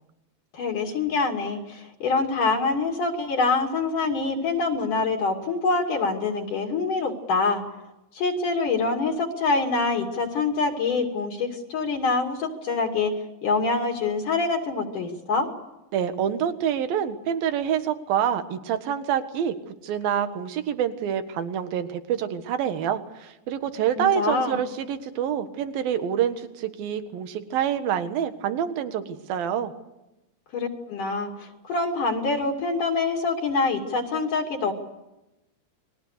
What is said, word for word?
되게 신기하네. 이런 다양한 해석이랑 상상이 팬덤 문화를 더 풍부하게 만드는 게 흥미롭다. 실제로 이런 해석 차이나 이 차 창작이 공식 스토리나 후속작에 영향을 준 사례 같은 것도 있어? 네, 언더테일은 팬들의 해석과 이 차 창작이 굿즈나 공식 이벤트에 반영된 대표적인 사례예요. 그리고 젤다의 전설 진짜? 시리즈도 팬들의 오랜 추측이 공식 타임라인에 반영된 적이 있어요. 그랬구나. 그럼 반대로 팬덤의 해석이나 이 차 창작이 더